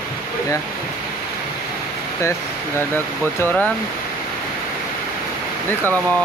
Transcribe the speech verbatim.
ya. Tes nggak ada kebocoran. Ini kalau mau